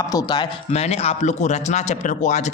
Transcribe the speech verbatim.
होता है। मैंने आप लोग को रचना चैप्टर को आज